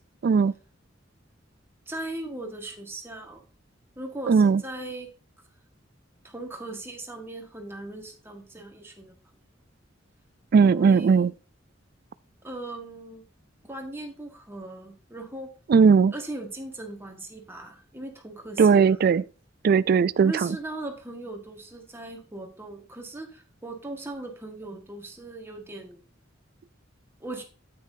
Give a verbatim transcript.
嗯在我的学校，如果是嗯在同科系上面，很难认识到这样一群的朋友，嗯因为嗯嗯嗯观念不合，然后嗯，而且有竞争关系吧，因为同科系嘛。对对对对，正常。认识到的朋友都是在活动，可是活动上的朋友都是有点，我